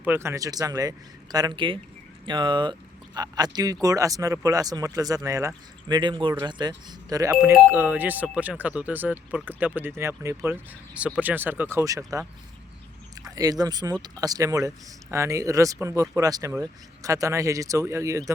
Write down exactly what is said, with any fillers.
फळ खाण्यासाठी चांगलं आहे, कारण की अति गोड असणारं फळ असं म्हटलं जात नाही, याला मिडियम गोड राहतं. तर आपण एक जे सफरचंद खातो तसं त्या पद्धतीने आपण हे फळ सफरचंदसारखं खाऊ शकता. एकदम स्मूथ असल्यामुळे आणि रस पण भरपूर असल्यामुळे खाताना ह्याची चव एकदम